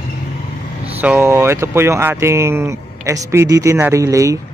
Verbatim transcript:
So ito po yung ating S P D T na relay.